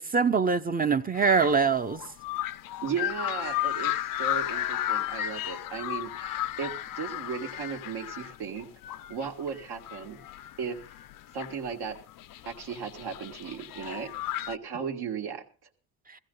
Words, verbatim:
symbolism and the parallels. Yeah, it is so interesting. I love it. I mean, it just really kind of makes you think what would happen if something like that actually had to happen to you, you know? Like, how would you react?